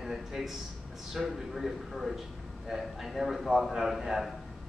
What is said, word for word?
and it takes a certain degree of courage that I never thought that I would have.